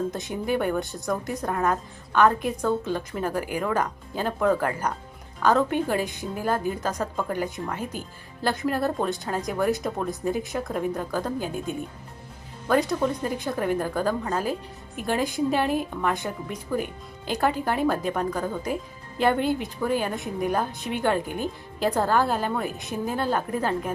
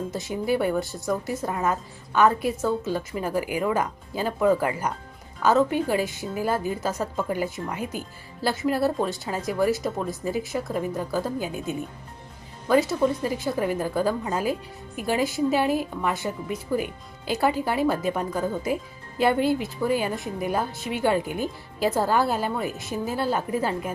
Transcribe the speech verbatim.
वसंत शिंदे वय वर्ष चौतीस राहणार आर के चौक लक्ष्मीनगर एरोडा यानं पळ काढला। आरोपी गणेश शिंदेला दीड तासात पकडल्याची माहिती लक्ष्मीनगर पोलीस ठाण्याचे वरिष्ठ पोलीस निरीक्षक रवींद्र कदम यांनी दिली। वरिष्ठ पोलीस निरीक्षक रवींद्र कदम म्हणाले की गणेश शिंदे आणि माशक बिचपुरे एका ठिकाणी मद्यपान करत होते। यावेळी बिचपुरे यानं शिंदेला शिवीगाळ केली। याचा राग आल्यामुळे शिंदेनं लाकडी दांडक्याने